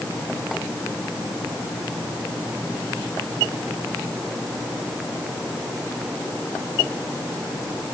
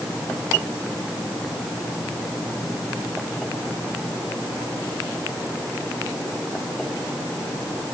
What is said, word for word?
(no speech)